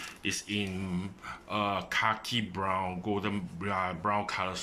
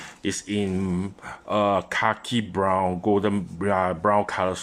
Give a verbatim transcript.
is in uh khaki brown, golden uh, brown color.